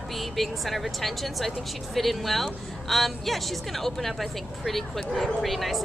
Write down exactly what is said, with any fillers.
be being center of attention, so I think she'd fit in well. Um, yeah, she's going to open up, I think, pretty quickly and pretty nicely.